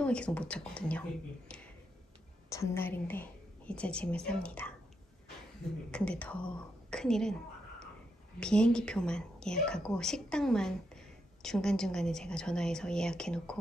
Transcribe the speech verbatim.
을 계속 못 잤거든요. 전날인데 이제 짐을 쌉니다. 근데 더 큰일은 비행기표만 예약하고 식당만 중간중간에 제가 전화해서 예약해놓고